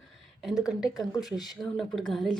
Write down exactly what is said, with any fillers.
ఎందుకంటే కంకులు ఫ్రెష్గా ఉన్నప్పుడు గారెలు